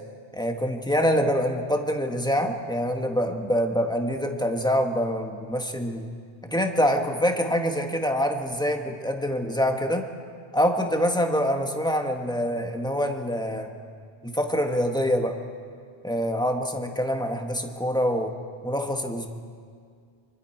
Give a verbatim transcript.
يعني كنت يعني أنا اللي ببقى المقدم للإذاعة، يعني أنا اللي ب- ب- ببقى الليدر بتاع الإذاعة وبمشي ال... أكيد أنت كنت فاكر حاجة زي كده، وعارف إزاي بتقدم الإذاعة كده. أو كنت مثلا ببقى مسؤول عن ال- اللي هو ال- الفقرة الرياضية بقى. آه، أقعد مثلا أتكلم عن أحداث الكورة وملخص الأسبوع.